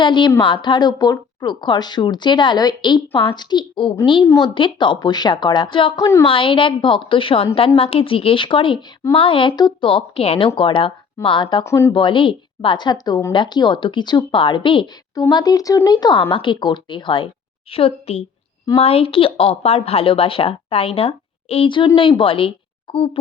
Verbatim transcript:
চালিয়ে মাথার ওপর প্রখর সূর্যের আলোয় এই পাঁচটি অগ্নির মধ্যে তপস্যা করা। যখন মায়ের এক ভক্ত সন্তান মাকে জিজ্ঞেস করে, মা এত তপ কেন করা, মা তখন বলে, বাছা তোমরা কি অত কিছু পারবে? তোমাদের জন্যই তো আমাকে করতে হয়। সত্যি মায়ের কি অপার ভালোবাসা, তাই না? এই জন্যই বলে কুপ